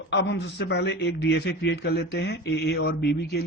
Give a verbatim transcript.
अब हम सबसे पहले एक डी एफ ए क्रिएट कर लेते हैं ए ए और बी बी के लिए।